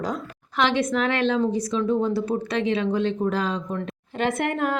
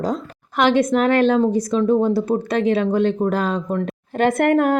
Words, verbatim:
ಹಾಗೆ ಸ್ನಾನ ಎಲ್ಲ ಮುಗಿಸ್ಕೊಂಡು ಒಂದು ಪುಟ್ಟದಾಗಿ ರಂಗೋಲಿ ಕೂಡ ಹಾಕೊಂಡೆ. ರಸಾಯನ